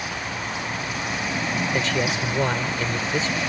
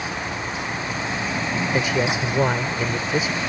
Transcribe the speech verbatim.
Then she asked him why, and with this